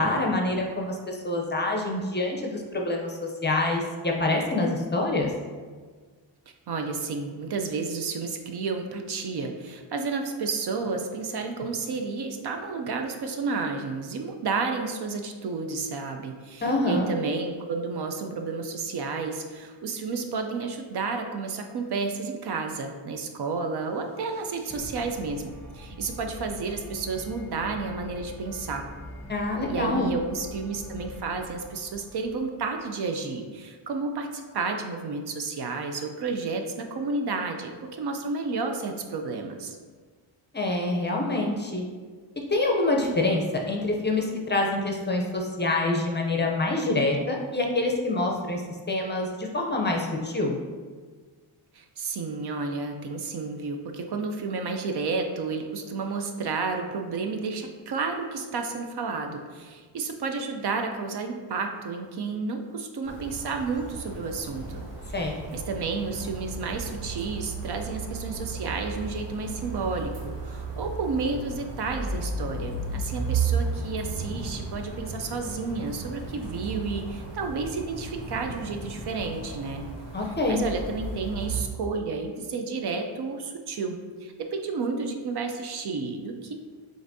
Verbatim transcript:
a maneira como as pessoas agem diante dos problemas sociais que aparecem nas histórias? Olha, sim, muitas vezes os filmes criam empatia, fazendo as pessoas pensarem como seria estar no lugar dos personagens e mudarem suas atitudes, sabe? E aí Aham. também, quando mostram problemas sociais, os filmes podem ajudar a começar conversas em casa, na escola ou até nas redes sociais mesmo. Isso pode fazer as pessoas mudarem a maneira de pensar. Ah, E aí, legal. alguns filmes também fazem as pessoas terem vontade de agir, como participar de movimentos sociais ou projetos na comunidade, o que mostra melhor certos problemas. É, realmente. E tem alguma diferença entre filmes que trazem questões sociais de maneira mais direta e aqueles que mostram esses temas de forma mais sutil? Sim, olha, tem sim, viu? Porque quando o filme é mais direto, ele costuma mostrar o problema e deixa claro o que está sendo falado. Isso pode ajudar a causar impacto em quem não costuma pensar muito sobre o assunto. Mas Certo. também os filmes mais sutis trazem as questões sociais de um jeito mais simbólico, ou por meio dos detalhes da história. Assim, a pessoa que assiste pode pensar sozinha sobre o que viu e talvez se identificar de um jeito diferente, né? Ok. Mas olha, também tem a escolha entre ser direto ou sutil. Depende muito de quem vai assistir, do que